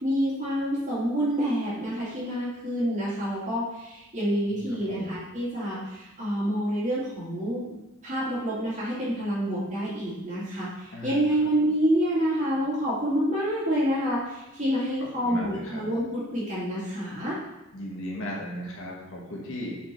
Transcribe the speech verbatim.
มีความสมบูรณ์แบบนะคะที่มากขึ้นนะคะ แล้วก็ยังมีวิธคีนะครัะบ ที่จะ อ่า มองในเรื่องของภาพลบ ๆ นะคะ ให้เป็นพลังบวกได้อีกนะคะ อยังไงวันา นี้เนี่ยนะคะต้องขอบคุณมาก ๆ เลยนะคะ ที่มาให้ขอบค้อมณมาูล มากเลยครมัาร่วมพูดคุยกันนะคะ ยินดีมากเลยนะครับ ขอบคุณที่